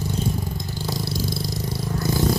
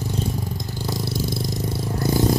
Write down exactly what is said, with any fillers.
(no speech)